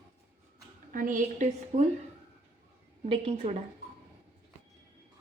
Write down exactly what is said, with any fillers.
आणि एक teaspoon baking सोडा.